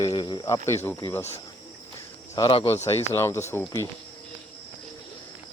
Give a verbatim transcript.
ਆਪੇ ਸੂਪੀ ਬਸ ਸਾਰਾ ਕੁਝ ਸਹੀ ਸਲਾਮਤ ਸੂਪੀ